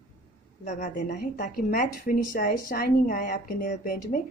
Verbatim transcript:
लगा देना है ताकि मैट फिनिश आए, शाइनिंग आए आपके नेल पेंट में।